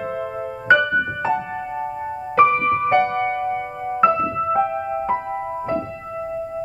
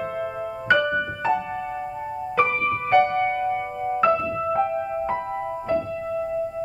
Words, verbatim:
(no speech)